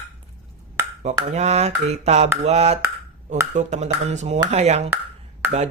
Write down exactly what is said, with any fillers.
Pokoknya kita buat untuk teman-teman semua yang